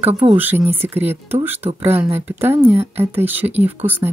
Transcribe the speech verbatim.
Кому уже не секрет то, что правильное питание – это еще и вкусное